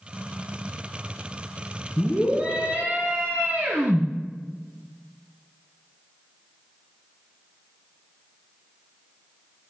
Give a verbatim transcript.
(no speech)